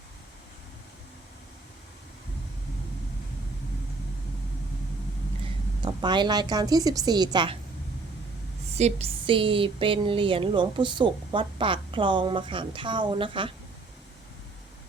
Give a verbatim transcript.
ต่อไปรายการที่สิบสี่จ้ะสิบสี่เป็นเหรียญหลวงปู่ศุกร์วัดปากคลองมะขามเท่านะคะ